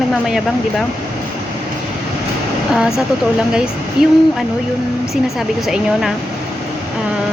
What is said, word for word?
Nagmamayabang, di ba? Uh, sa totoo lang guys, yung ano, yung sinasabi ko sa inyo na uh,